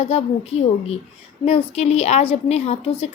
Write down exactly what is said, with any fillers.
जगह भूखी होगी। मैं उसके लिए आज अपने हाथों से